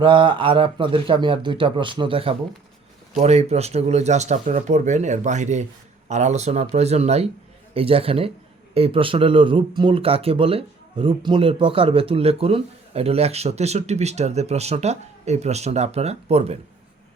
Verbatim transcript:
আমরা আর আপনাদেরকে আমি আর দুইটা প্রশ্ন দেখাবো, পরে এই প্রশ্নগুলো জাস্ট আপনারা পড়বেন, এর বাহিরে আর আলোচনার প্রয়োজন নাই। এই যে এখানে এই প্রশ্নটা হলো রূপমূল কাকে বলে, রূপমূলের প্রকারভেদ উল্লেখ করুন। এটা হলো একশো তেষট্টি পৃষ্ঠার যে প্রশ্নটা, এই প্রশ্নটা আপনারা পড়বেন।